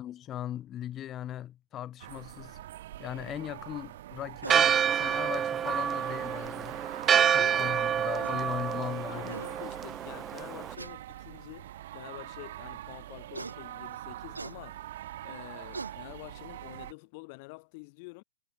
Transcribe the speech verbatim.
Şu an ligi yani tartışmasız yani en yakın rakibi Fenerbahçe falan da değil bence. Çok konuşuldu. Oyun oynama anlamında. İşte yani Fenerbahçe ikinci, Fenerbahçe yani puan farkı yedi sekiz ama e, Fenerbahçe'nin oynadığı futbolu ben her hafta izliyorum.